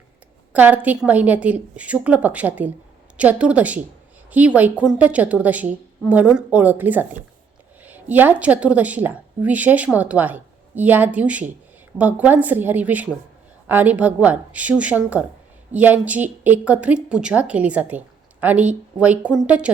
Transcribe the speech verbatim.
कार्तिक महिन्यातील शुक्ल पक्षातील चतुर्दशी ही वैकुंठ चतुर्दशी म्हणून ओळखली जाते. या चतुर्दशीला विशेष महत्त्व आहे. या दिवशी भगवान श्रीहरी विष्णू आणि भगवान शिवशंकर यांची एकत्रित पूजा केली जाते आणि वैकुंठ